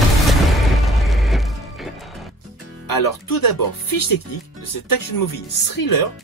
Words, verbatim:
Alors tout d'abord, fiche technique de cet action movie thriller